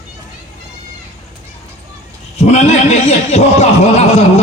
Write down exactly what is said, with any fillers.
सुनने के लिए धोखा होना जरूरी